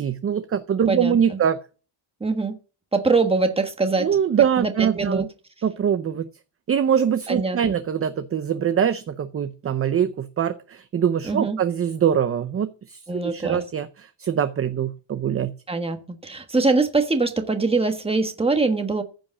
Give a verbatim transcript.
их. Ну, вот как, по-другому Понятно. никак. Мгм. Попробовать, так сказать, Ну хоть да, на пять да-да, минут. попробовать. Или, может быть, случайно Понятно. когда-то ты забредаешь на какую-то там аллейку в парк и думаешь: "О, Мгм. как здесь здорово! Вот в Ну, следующий раз класс. я сюда приду погулять". Понятно. Слушай, ну, спасибо, что поделилась своей историей. Мне было